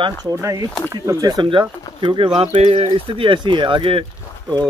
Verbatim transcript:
छोड़ना ही उचित समझा, क्योंकि वहाँ पे स्थिति ऐसी है। आगे